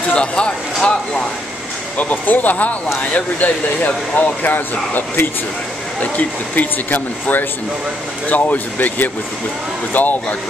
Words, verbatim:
To the hot hotline. But before the hotline, every day they have all kinds of, of pizza. They keep the pizza coming fresh, and it's always a big hit with with, with all of our